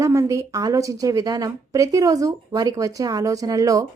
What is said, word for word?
చాలా మంది ఆలోచించే విధానం ప్రతిరోజు వారికి వచ్చే ఆలోచనల్లో